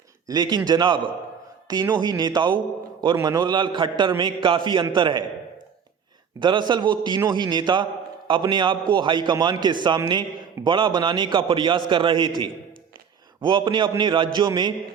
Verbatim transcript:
लेकिन जनाब, तीनों ही नेताओं और मनोहरलाल खट्टर में काफी अंतर है। दरअसल वो तीनों ही नेता अपने आप को हाईकमान के सामने बड़ा बनाने का प्रयास कर रहे थे। वो अपने अपने राज्यों में